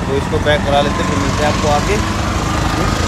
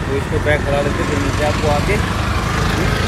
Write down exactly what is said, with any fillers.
तो इसको पैक करा लेते, फिर मिलते हैं आपको आगे।